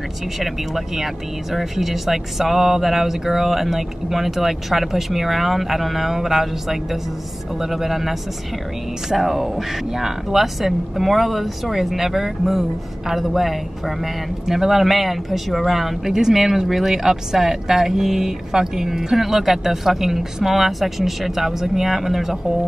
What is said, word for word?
You shouldn't be looking at these. Or if he just like saw that I was a girl and like wanted to like try to push me around, I don't know, but I was just like, this is a little bit unnecessary. So yeah, the lesson, the moral of the story is never move out of the way for a man. Never let a man push you around. Like, this man was really upset that he fucking couldn't look at the fucking small ass section of shirts I was looking at when there's a whole